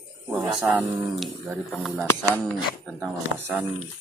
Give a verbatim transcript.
wawasan dari pengulasaan tentang wawasan